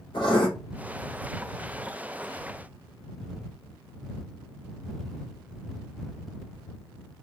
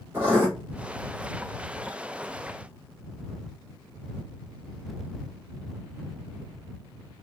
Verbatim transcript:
(no speech)